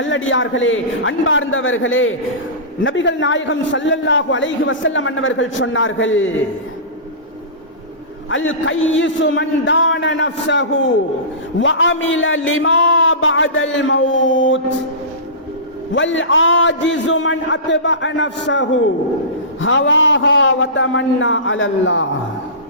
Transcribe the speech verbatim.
நல்லடியார்களே, அன்பார்ந்தவர்களே, நபிகள் நாயகம் ஸல்லல்லாஹு அலைஹி வஸல்லம் அன்னவர்கள் சொன்னார்கள், அல் கையிசு மன் தான நஃப்ஸஹு வ அமில லிமா பஅதல் மௌத் வல் ஆஜிசு மன் அத்பஅ நஃப்ஸஹு ஹவாஹா வ தமன்னா அலல்லாஹ்.